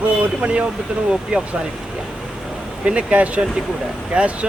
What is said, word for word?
അപ്പോൾ ഒരു മണിയാകുമ്പോഴത്തേനും O P അവസാനിപ്പിക്കുക. പിന്നെ കാഷ്വാലിറ്റി കൂടെ കാഷ്വാലിറ്റി